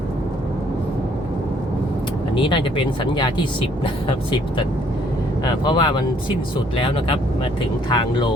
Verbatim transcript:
อันนี้น่าจะเป็นสัญญาที่สิบนะครับสิบแต่เพราะว่ามันสิ้นสุดแล้วนะครับมาถึงทางโล